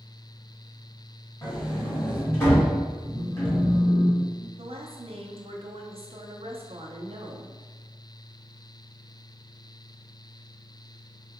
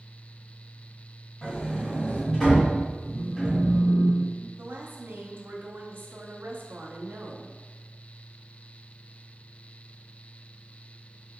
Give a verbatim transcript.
The last named were going to start a restaurant in Nome.